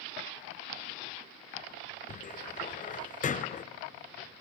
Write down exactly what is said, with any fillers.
(no speech)